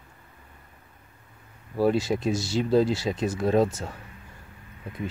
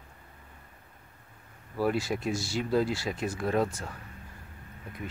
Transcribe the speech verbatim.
Wolisz jak jest zimno niż jak jest gorąco. Jak mi